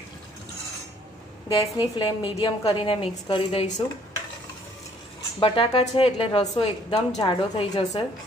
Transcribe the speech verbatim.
ગેસની flame medium કરીને mix કરી દઈશું. બટાકા છે એટલે રસો એકદમ જાડો થઈ જશે.